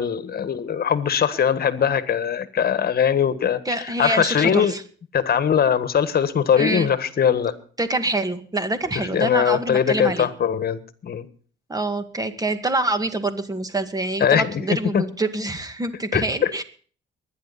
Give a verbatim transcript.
الحب الشخصي انا بحبها ك... كاغاني وك عارفه شيرين كانت عامله مسلسل اسمه طريقي، مش عارف شفتيه ولا لا؟ ده كان حلو، لا ده كان حلو، ده انا عمري ما اتكلم عليه. تحفه بجد. اه كانت طالعه عبيطه برضو في المسلسل، يعني طالعه بتتضرب وبتتهان